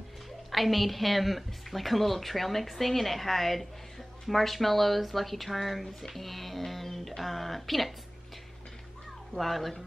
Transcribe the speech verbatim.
I made him like a little trail mix thing, and it had marshmallows, Lucky Charms, and uh, peanuts. Wow, I look